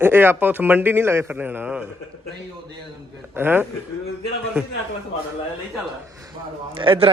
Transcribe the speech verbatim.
ਇਹ ਆਪਾਂ ਉੱਥੇ ਮੰਡੀ ਨਹੀਂ ਲਗੇ ਫਿਰਨੇ ਨਾ ਨਹੀਂ ਉਹ ਦੇ ਹੈ ਕਿਹੜਾ ਵਰਦੀ ਨਾ ਕਲਾਸ ਮਾਡਲ ਲਾਇਆ ਲਈ ਚੱਲ ਇੱਧਰ